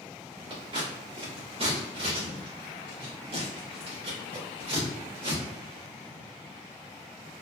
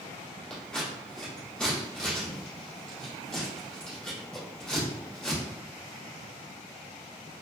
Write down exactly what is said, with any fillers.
(no speech)